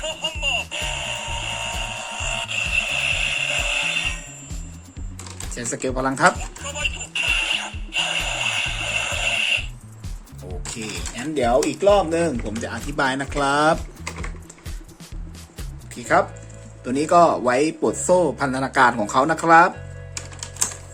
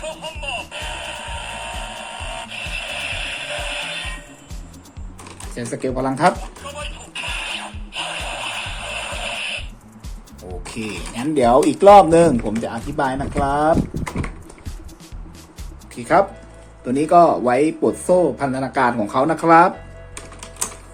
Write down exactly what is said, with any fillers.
เซ็นสเกลพลังครับโอเคงั้นเดี๋ยวอีกรอบหนึ่งผมจะอธิบายนะครับโอเคครับตัวนี้ก็ไว้ปลดโซ่พันธนาการของเขานะครับ